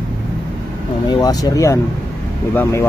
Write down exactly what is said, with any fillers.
Oh, may washer yan, diba? May